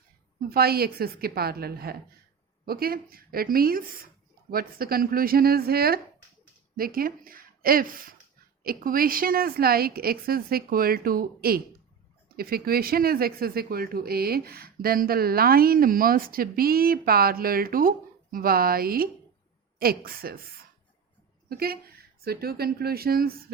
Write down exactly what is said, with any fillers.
y axis के parallel है. Okay, it means what's the conclusion is here? देखिए, if equation is like x is equal to a, if equation is x is equal to a, then the line must be parallel to y axis. Okay, so two conclusions